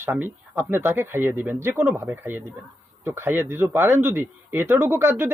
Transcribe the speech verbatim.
স্বামী, আপনি তাকে খাইয়ে দিবেন, যে কোনোভাবে খাইয়ে দিবেন। তো খাইয়ে দিতে পারেন যদি, এতটুকু কাজ যদি